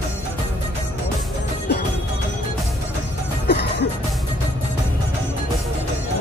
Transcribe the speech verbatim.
(no speech)